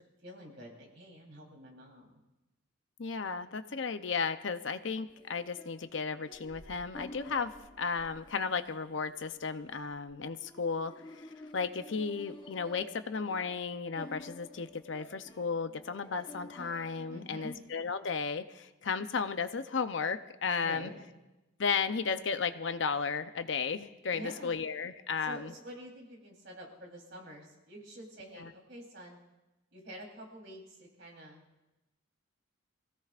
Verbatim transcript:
Yeah, that's a good idea 'cause I think I just need to get a routine with him. I do have, um, kind of like a reward system, um, in school. Like, if he, you know, wakes up in the morning, you know, brushes his teeth, gets ready for school, gets on the bus on time, and is good all day, comes home and does his homework, um, then he does get, like, one dollar a day during the school year, um Yeah.